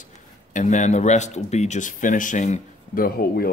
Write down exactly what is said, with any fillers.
and then the rest will be just finishing the whole wheel